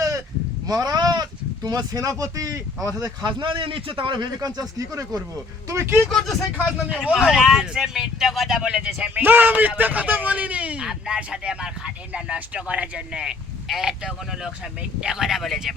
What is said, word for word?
মহারাজ তোমার সেনাপতি আমার সাথে খাজনা নিয়ে নিচ্ছে, তো আমরা ভেবেকান চাষ কি করে করব? তুমি কি করছো সেই খাজনা নিয়ে? বলো। মহারাজ সে মিথ্যা কথা বলেছে। সে মিথ্যা কথা বলিনি। আপনার সাথে আমার খাতিরটা নষ্ট করার জন্য এত কোনো লোক সব মিথ্যা কথা বলেছে।